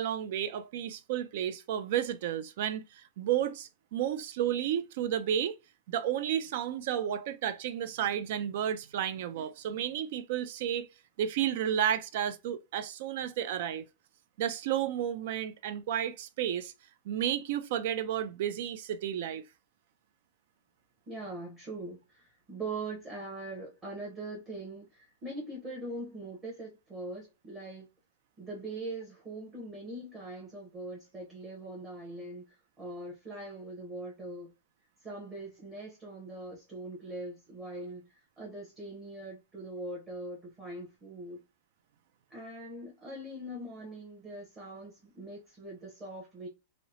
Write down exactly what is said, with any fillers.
Long Bay a peaceful place for visitors. When boats move slowly through the bay, the only sounds are water touching the sides and birds flying above. So many people say they feel relaxed as, to, as soon as they arrive. The slow movement and quiet space make you forget about busy city life. Yeah, true. Birds are another thing many people don't notice at first. Like the bay is home to many kinds of birds that live on the island or fly over the water. Some build nest on the stone cliffs while others stay near to the water to find food. And early in the morning, their sounds mix with the soft wind